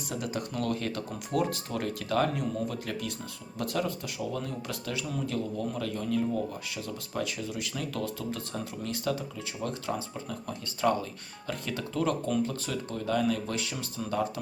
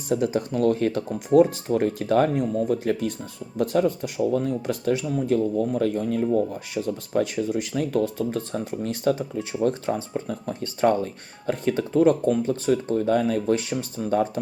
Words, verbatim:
Місце, де технології та комфорт створюють ідеальні умови для бізнесу. БЦ розташований у престижному діловому районі Львова, що забезпечує зручний доступ до центру міста та ключових транспортних магістралей. Архітектура комплексу відповідає найвищим стандартам